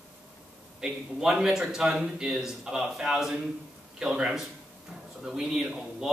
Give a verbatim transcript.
A one metric ton is about one thousand kilograms, so that we need a lot.